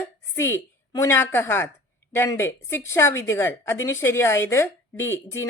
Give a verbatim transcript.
C മുനാക്കഹാത്ത്. രണ്ട് ശിക്ഷാവിധികൾ. അതിന് ശരിയായത് ഡി ജിന